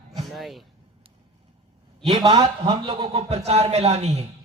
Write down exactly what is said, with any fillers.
नहीं। ये बात हम लोगों को प्रचार में लानी है।